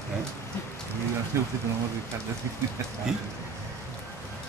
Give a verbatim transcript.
হ্যাঁ